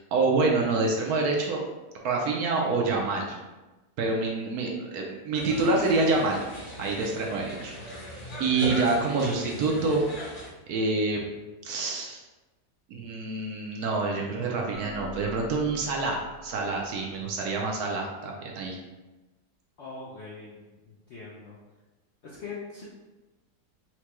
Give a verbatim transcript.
O bueno, no, de extremo derecho, Rafinha o Yamal. Pero mi, mi, eh, mi titular sería Yamal, ahí de extremo derecho. Y ya como sustituto, eh, mm, no, yo creo que Rafinha no, pero de pronto un Salah. Salah, sí, me gustaría más Salah también ahí. Ok, entiendo. Es que sí,